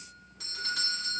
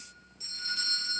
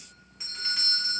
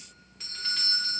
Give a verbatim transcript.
(no speech)